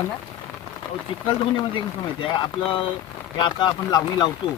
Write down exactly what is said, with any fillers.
चिखल धुणे म्हणजे कसं माहिती आहे, आपलं हे आता आपण लावणी लावतो